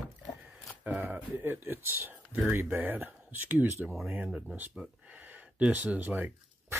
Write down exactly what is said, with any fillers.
Uh, it, it's very bad. Excuse the one-handedness, but this is like